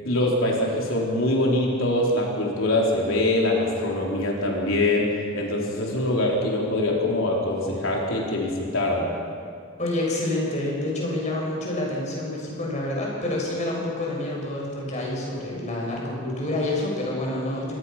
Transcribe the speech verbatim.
Los paisajes son muy bonitos, la cultura se ve, la gastronomía también. Entonces es un lugar que yo podría como aconsejar que, que visitaran. Oye, excelente. De hecho, me llama mucho la atención México, la verdad, pero sí me da un poco de miedo todo esto que hay sobre la narcocultura y eso, pero bueno, no,